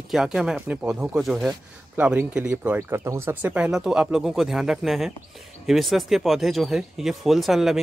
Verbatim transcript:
क्या क्या मैं अपने पौधों को जो है फ्लावरिंग के लिए प्रोवाइड करता हूँ। सबसे पहला तो आप लोगों को ध्यान रखना है, हिबिस्कस के पौधे जो है ये फुल सन लविंग